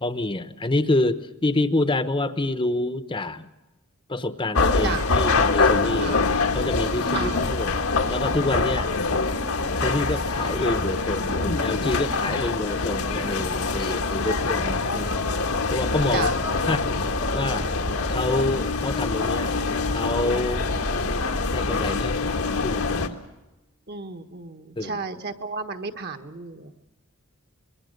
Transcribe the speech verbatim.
เพราะมีอ่ะอันนี้คือที่พี่พูดได้เพราะว่าพี่รู้จากประสบการณ์ตัวเองที่ทำในตรงนี้เขาจะมีที่ที่แล้วก็ทุกวันเนี้ยตรงนี้ก็ขายเองโดยตรง แอล จี ก็ขายเองโดยตรงในในในรถยนต์เพราะว่าเขามองว่าเขาเขาทำตรงนี้เขาได้กำไรได้อืมอืมใช่ใช่เพราะว่ามันไม่ผ่านนี่